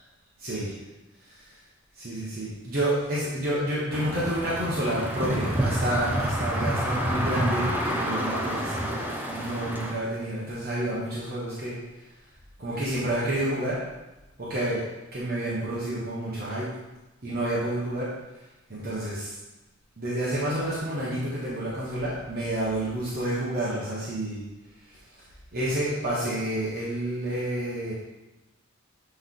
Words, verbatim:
Sí, sí, sí, sí. Yo, es, yo, yo, yo nunca tuve una consola propia hasta, hasta ya estar muy grande. Eh, pues no, nunca la tenía. Entonces había muchos juegos que como que siempre había querido jugar o que, que me habían producido como mucho hype y no había podido jugar. Entonces, desde hace más o menos como un añito que tengo la consola, me he dado el gusto de jugarlos así. Ese pasé el, eh,